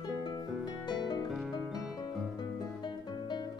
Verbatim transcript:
(no speech)